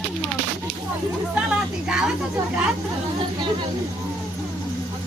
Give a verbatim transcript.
चला ती गावातच होत्या.